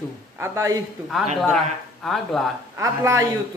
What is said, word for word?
Adairto. Agla. Agla. Adlailton.